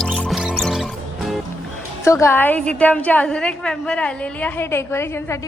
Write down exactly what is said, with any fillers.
So guys इथे आमची अजून एक मेंबर आलेली आहे डेकोरेशन साठी.